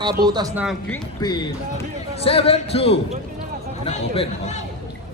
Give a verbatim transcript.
Abutas ng Kingpin. seven two. Na open.